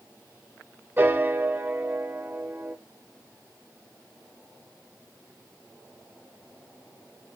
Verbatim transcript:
(no speech)